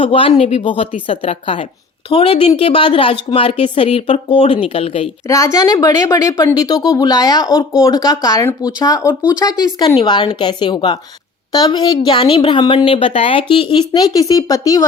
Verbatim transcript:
भगवान ने भी बहुत ही सत रखा है। थोड़े दिन के बाद राजकुमार के शरीर पर कोढ़ निकल गई। राजा ने बड़े बड़े पंडितों को बुलाया और कोढ़ का कारण पूछा और पूछा कि इसका निवारण कैसे होगा। तब एक ज्ञानी ब्राह्मण ने बताया कि इसने किसी पति